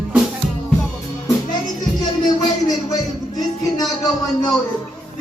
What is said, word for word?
Ladies and gentlemen, wait a minute, wait a minute. This cannot go unnoticed.